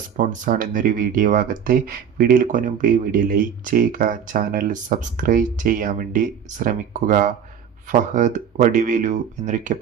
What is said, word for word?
റെസ്പോൺസാണ് എന്നൊരു വീഡിയോ ഭാഗത്തെ വീഡിയോയിൽ കൊണ്ടുമ്പോൾ ഈ വീഡിയോ ലൈക്ക് ചെയ്യുക, ചാനൽ സബ്സ്ക്രൈബ് ചെയ്യാൻ വേണ്ടി ശ്രമിക്കുക. ഫഹദ് വടിവേലു എന്നൊരു